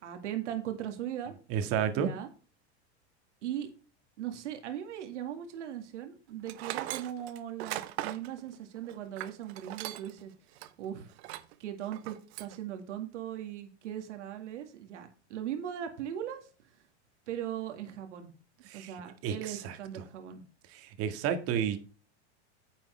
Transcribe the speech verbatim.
atentan contra su vida, Exacto. ¿ya? Y no sé, a mí me llamó mucho la atención de que era como la misma sensación de cuando ves a un gringo y tú dices, uff, qué tonto está haciendo el tonto y qué desagradable es. Ya, lo mismo de las películas, pero en Japón. O sea, él estando en Exacto. Japón. Exacto. Y